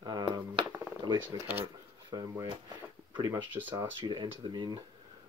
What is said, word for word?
um, at least in the current firmware. Pretty much just asks you to enter them in